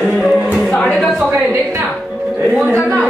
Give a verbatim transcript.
साढ़े दस हो गए, देखना फोन करना।